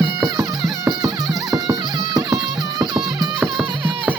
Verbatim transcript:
(no speech)